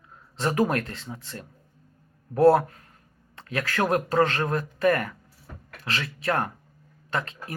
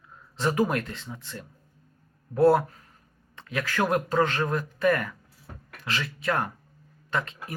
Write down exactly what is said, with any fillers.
Задумайтесь над цим. Бо якщо ви проживете життя так і